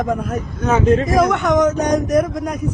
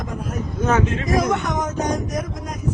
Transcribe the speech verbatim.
waxa wada deer banaankiisa